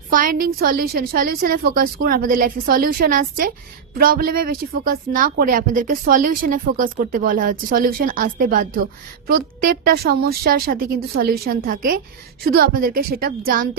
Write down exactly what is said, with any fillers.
Finding solution, সলিউশনে focus করুন। আপনাদের লাইফে সলিউশন আসছে, প্রবলেমে বেশি ফোকাস না করে আপনাদেরকে সলিউশনে ফোকাস করতে বলা হচ্ছে। সলিউশন আসতে বাধ্য, প্রত্যেকটা সমস্যার সাথে কিন্তু সলিউশন থাকে, শুধু আপনাদেরকে সেটা জানতে